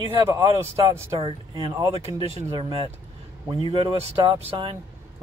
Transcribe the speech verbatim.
You have an auto stop start and all the conditions are met. When you go to a stop sign,